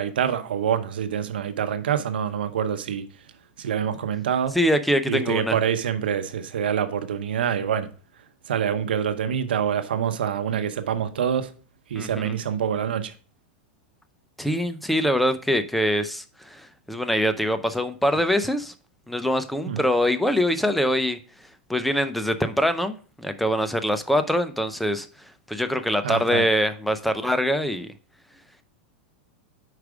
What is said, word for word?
guitarra, o vos, no sé si tenés una guitarra en casa, no, no me acuerdo si, si la habíamos comentado. Sí, aquí, aquí Y tengo viste que una. por ahí siempre se, se da la oportunidad y bueno, sale algún que otro temita o la famosa, una que sepamos todos y se Ujú. ameniza un poco la noche. Sí, sí, la verdad que, que es, es buena idea. Te digo, ha pasado un par de veces, no es lo más común, Ujú. pero igual y hoy sale, hoy pues vienen desde temprano, acaban a ser las cuatro, entonces pues yo creo que la Ah, está bien. tarde va a estar larga y,